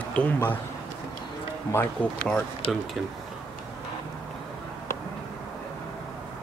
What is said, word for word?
Tomba. Michael Clarke Duncan.